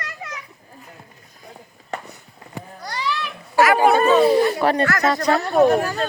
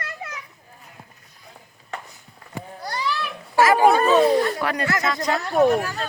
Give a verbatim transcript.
কনের চাচা